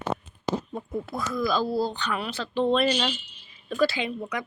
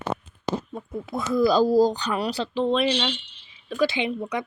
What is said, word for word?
มากุก็คือเอาวัวขังศัตรูไว้เลยนะแล้วก็แทงหัวกับ